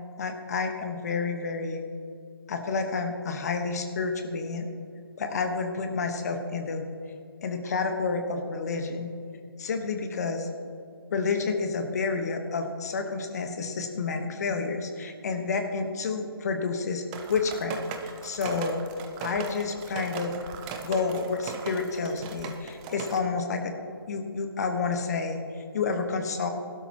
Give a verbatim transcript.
I, I am very, very, I feel like I'm a highly spiritual being, but I wouldn't put myself in the in the category of religion simply because religion is a barrier of circumstances, systematic failures, and that in too produces witchcraft. So I just kind of go with what spirit tells me. It's almost like a you you I want to say, you ever consult